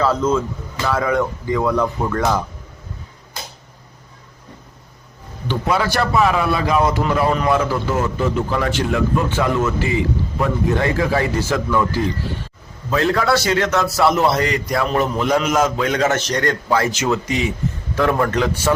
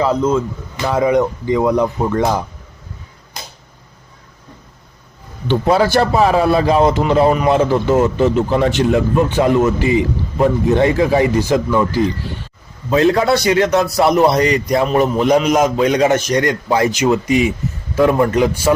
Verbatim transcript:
घालून नारळ देवाला फोडला. दुपारच्या पाराला गावातून राऊंड मारत होतो तो दुकानाची लगबग चालू होती, पण गिऱ्हाईक काही दिसत नव्हती. बैलगाडा शर्यत आज चालू आहे त्यामुळे मुलांना बैलगाडा शर्यत पाहायची होती, तर म्हटलं चल